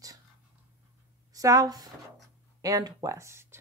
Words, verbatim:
south, and west.